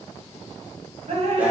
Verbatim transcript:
(no speech)